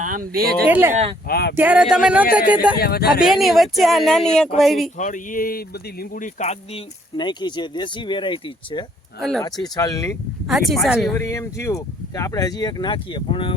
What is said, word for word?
ત્યારે તમે નહોતા કેતા આ બે ની વચ્ચે આ નાની એક વાવી થડ એ બધી લીંબુડી કાગદી નાખી છે, દેશી વેરાયટી છે, આછી છાલની. આછી છાલ એમ થયું કે આપણે હજી એક નાખીએ પણ